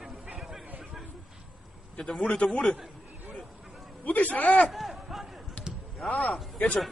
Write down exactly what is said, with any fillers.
Der Wude, der Wude. Wude, schnell! Ja. Geht schon.